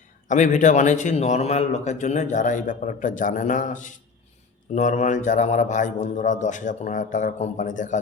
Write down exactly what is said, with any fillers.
আমি ভিডিও বানিয়েছি নর্মাল লোকের জন্য, যারা এই ব্যাপারটা জানে না। নর্মাল যারা আমার ভাই বন্ধুরা দশ হাজার পনেরো হাজার টাকার কোম্পানিতে কাজ